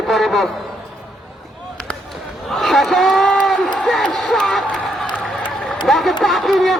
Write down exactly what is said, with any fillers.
শাসন বাকি নিয়ে